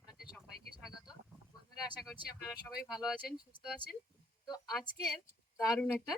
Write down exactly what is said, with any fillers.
আপনাদের সবাইকে স্বাগত। বন্ধুরা, আশা করছি আপনারা সবাই ভালো আছেন, সুস্থ আছেন। তো আজকের দারুণ একটা